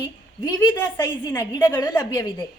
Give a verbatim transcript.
ವಿವಿಧ ಸೈಜಿನ ಗಿಡಗಳು ಲಭ್ಯವಿದೆ.